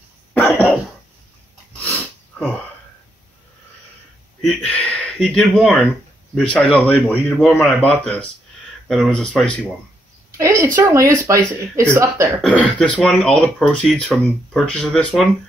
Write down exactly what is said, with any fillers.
Oh. He, he did warn, besides on the label, he did warn when I bought this that it was a spicy one. It, it certainly is spicy. It's up there. This one, all the proceeds from purchase of this one